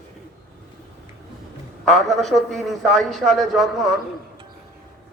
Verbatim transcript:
আঠারোশো তিন ইসাই সালে যখন